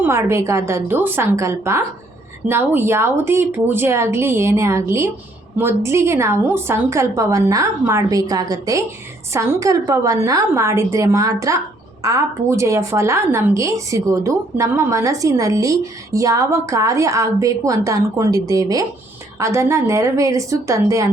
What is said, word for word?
ಮಾಡಬೇಕಾದದ್ದು ಸಂಕಲ್ಪ. ನಾವು ಯಾವುದೇ ಪೂಜೆ ಆಗಲಿ ಏನೇ ಆಗಲಿ ಮೊದಲಿಗೆ ನಾವು ಸಂಕಲ್ಪವನ್ನು ಮಾಡಬೇಕಾಗತ್ತೆ. ಸಂಕಲ್ಪವನ್ನು ಮಾಡಿದರೆ ಮಾತ್ರ ಆ ಪೂಜೆಯ ಫಲ ನಮಗೆ ಸಿಗೋದು. ನಮ್ಮ ಮನಸ್ಸಿನಲ್ಲಿ ಯಾವ ಕಾರ್ಯ ಆಗಬೇಕು ಅಂತ ಅಂದ್ಕೊಂಡಿದ್ದೇವೆ ಅದನ್ನು ನೆರವೇರಿಸು ತಂದೆ